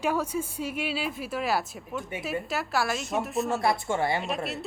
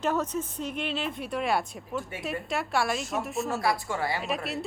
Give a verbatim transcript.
এটা হচ্ছে সি গ্রিনের ভিতরে আছে, প্রত্যেকটা কালারই কিন্তু সম্পূর্ণ কাজ করা। এটা কিন্তু